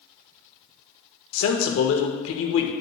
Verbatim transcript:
Sensible little piggy wiggy.